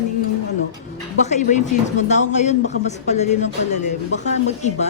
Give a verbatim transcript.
Ano, baka iba yung feelings mo. Now ngayon, baka mas palalim ng palalim. Baka mag-iba.